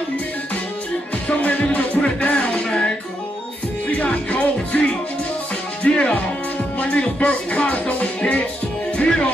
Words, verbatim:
So many niggas gonna put it down, man. We got cold feet. Yeah, my nigga Burt Costa was dead.